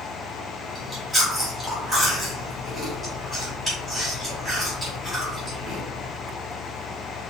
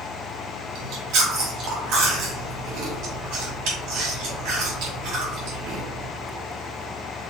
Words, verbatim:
(no speech)